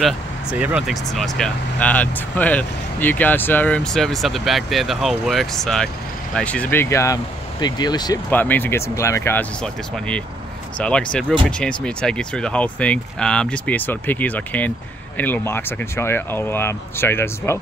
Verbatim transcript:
See, everyone thinks it's a nice car. Uh, new car showroom, service up the back there, the whole works. So, mate, she's a big, um, big dealership, but it means we get some glamour cars just like this one here. So, like I said, real good chance for me to take you through the whole thing. Um, just be as sort of picky as I can. Any little marks I can show you, I'll um, show you those as well.